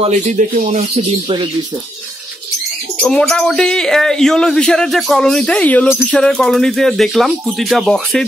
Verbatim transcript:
Quality দেখে মনে হচ্ছে ডিম পেড়ে দিছে। তো মোটামুটি ইয়েলো ফিশারের যে কলোনিতে ইয়েলো ফিশারের কলোনিতে দেখলাম প্রতিটা বক্সে